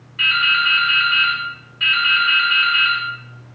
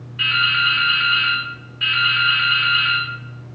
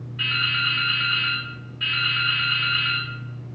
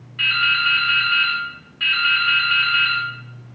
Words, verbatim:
(no speech)